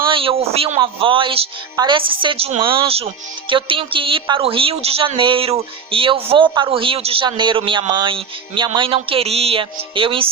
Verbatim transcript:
Mãe, eu ouvi uma voz, parece ser de um anjo, que eu tenho que ir para o Rio de Janeiro. E eu vou para o Rio de Janeiro, minha mãe. Minha mãe não queria. Eu